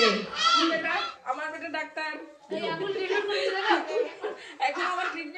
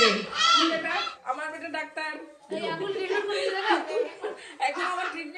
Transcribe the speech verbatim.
আমার বেটা ডাক্তার এখন আমার